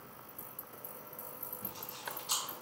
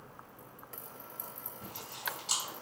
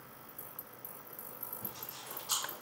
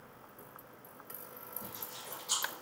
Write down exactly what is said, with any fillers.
(no speech)